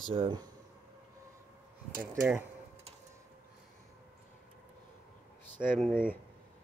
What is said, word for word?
Uh, right there, seventy